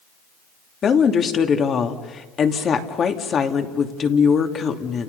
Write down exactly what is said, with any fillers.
Belle understood it all, and sat quite silent with demure countenance.